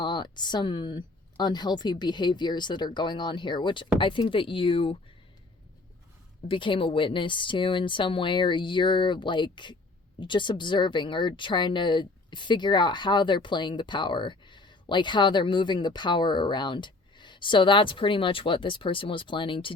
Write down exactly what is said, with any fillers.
uh, some unhealthy behaviors that are going on here, which I think that you became a witness to in some way, or you're like just observing or trying to figure out how they're playing the power, like how they're moving the power around. So that's pretty much what this person was planning to